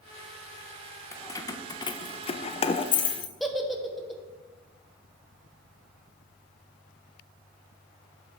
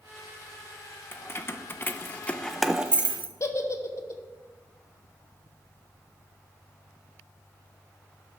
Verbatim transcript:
(no speech)